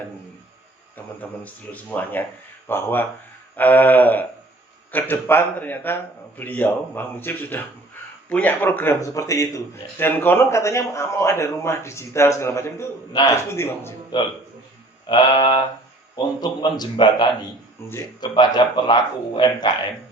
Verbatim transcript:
dan teman-teman sedulur semuanya bahwa eh, ke depan ternyata beliau Mbah Mujib sudah punya program seperti itu ya. Dan konon katanya mau ada rumah digital segala macam itu. Nah, seperti Mbah Mujib. Betul. Uh, untuk menjembatani ya. Kepada pelaku U M K M